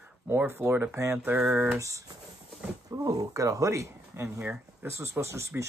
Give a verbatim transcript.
More Florida Panthers. Ooh, got a hoodie in here. This was supposed to be